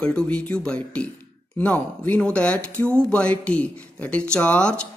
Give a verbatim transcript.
equal to V Q by T. Now we know that Q by T, that is charge